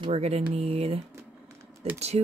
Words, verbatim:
we're going to need the two